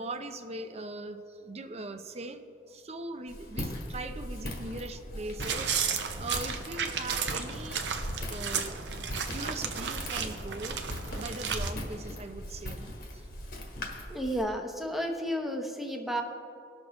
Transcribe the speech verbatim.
God is way, uh, do, uh, say, so we, we try to visit nearest places. Uh, if you have any uh, curiosity, you can go by the long places, I would say. Yeah, so if you see back